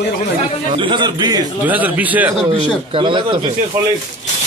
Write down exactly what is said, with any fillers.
দুই হাজার বিশ দুই হাজার বিশের ফলে